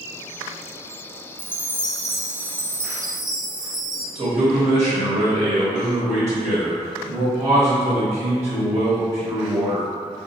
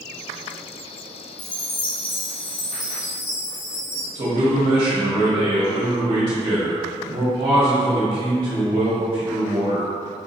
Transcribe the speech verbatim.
So Gilgamesh and Red Ale led the way together, and were paused until they came to a well of pure water.